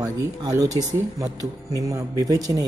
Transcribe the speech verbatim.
ಆಲೋಚಿಸಿ ಮತ್ತು ನಿಮ್ಮ ವಿವೇಚನೆ